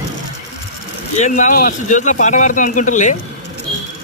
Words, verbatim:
ఏం మామ మస్తు జ్యోతిలో పాట పాడతాం అనుకుంటారులే.